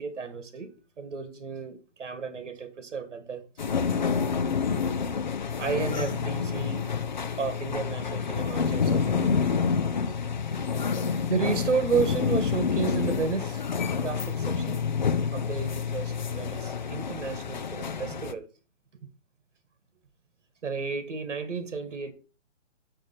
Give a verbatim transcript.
fiftieth anniversary from the original camera negative preserved at the I N F D C of Indian National Film Archives. The restored version was showcased in the Venice Graphics section of the Venice International Film Festival. The nineteen seventy-eight